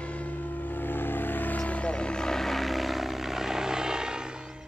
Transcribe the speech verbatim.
Muchas gracias.